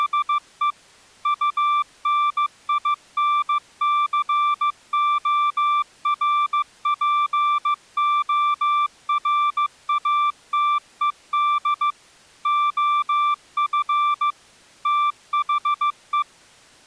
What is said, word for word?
(no speech)